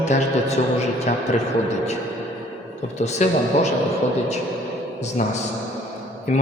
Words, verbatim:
теж до цього життя приходить. Тобто сила Божа виходить з нас.